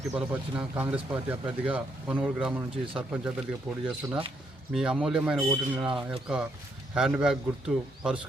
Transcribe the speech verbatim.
బలపరిచిన కాంగ్రెస్ పార్టీ అభ్యర్థిగా కొనుగోలు గ్రామం నుంచి సర్పంచ్ అభ్యర్థిగా పోటీ చేస్తున్నా. మీ అమూల్యమైన ఓటుని నా యొక్క హ్యాండ్ బ్యాగ్ గుర్తు పర్సు